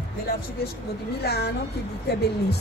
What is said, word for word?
dell'Arcivescovo di Milano, che, che è bellissimo.